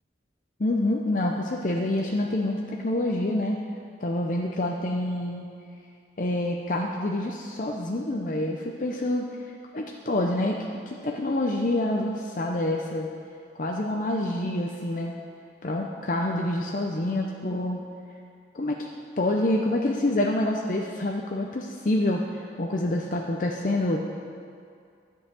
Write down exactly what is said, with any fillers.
Uhum, não, com certeza. E a China tem muita tecnologia, né? Tava vendo que lá tem é, carro que dirige sozinho, velho. Eu fico pensando, como é que pode, né? Que, que tecnologia avançada é essa? Quase uma magia, assim, né? Pra um carro dirigir sozinho, tipo, como é que pode? Como é que eles fizeram um negócio desse, sabe? Como é possível uma coisa dessa estar acontecendo?